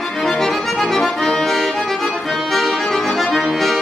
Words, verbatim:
(no speech)